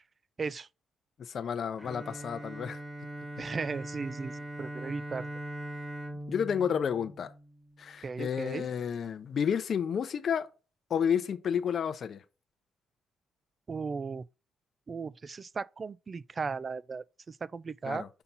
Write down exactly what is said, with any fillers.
Eso. Esa mala, mala pasada, tal vez. Sí, sí, sí, prefiero evitarlo. Yo te tengo otra pregunta. Ok, ok. Eh, ¿vivir sin música o vivir sin película o serie? Uh, uh, esa está complicada, la verdad. Esa está complicada. Claro.